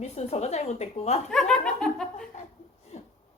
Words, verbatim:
미스는 저가 잘못됐구만.